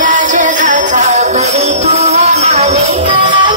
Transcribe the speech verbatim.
जगह था बड़ी तू